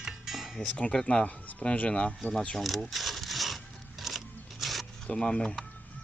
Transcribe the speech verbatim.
jest konkretna sprężyna do naciągu. Tu mamy